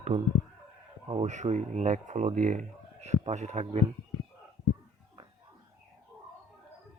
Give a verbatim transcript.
নতুন অবশ্যই like follow দিয়ে পাশে থাকবেন।